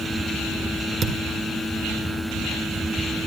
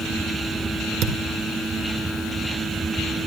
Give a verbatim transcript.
(no speech)